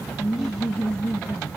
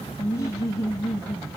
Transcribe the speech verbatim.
(no speech)